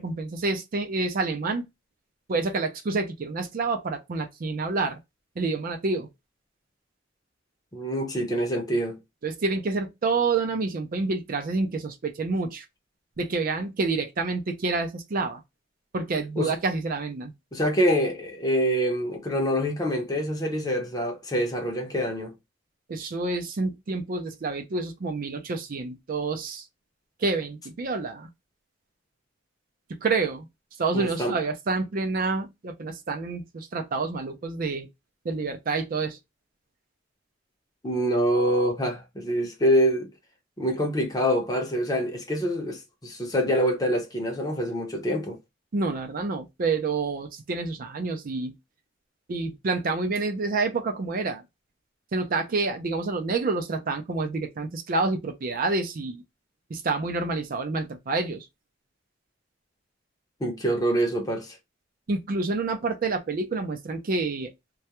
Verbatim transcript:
recompensas este es alemán, puede sacar la excusa de que quiere una esclava para con la quien hablar el idioma nativo. Mm, sí, tiene sentido. Entonces tienen que hacer toda una misión para infiltrarse sin que sospechen mucho, de que vean que directamente quiera esa esclava, porque duda que así se la vendan. O sea que eh, cronológicamente esa serie se, se desarrolla en qué año. Eso es en tiempos de esclavitud, eso es como mil ochocientos, ¿qué? veinte piola. Yo creo. Estados Unidos está... todavía está en plena, y apenas están en los tratados malucos de, de libertad y todo eso. No, ja, es que es muy complicado, parce. O sea, es que eso, eso, eso está ya a la vuelta de la esquina, eso no fue hace mucho tiempo. No, la verdad no, pero sí tiene sus años y, y plantea muy bien de esa época como era. Se notaba que, digamos, a los negros los trataban como directamente esclavos y propiedades y, y estaba muy normalizado el maltrato a ellos. Qué horror eso, parce. Incluso en una parte de la película muestran que